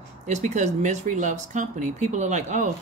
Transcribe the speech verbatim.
It's because misery loves company. People are like, oh,